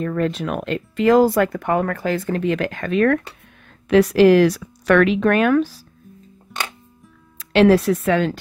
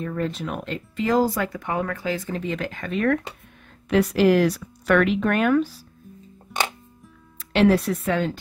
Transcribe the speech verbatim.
the original. It feels like the polymer clay is going to be a bit heavier. This is thirty grams, and this is seventeen.